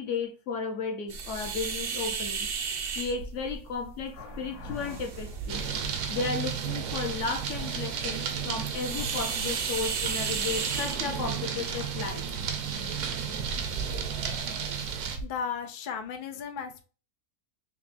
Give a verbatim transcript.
date for a wedding or a business opening creates very complex spiritual tapestry. They are looking for luck and blessings from every possible source to navigate such a complicated life. The shamanism as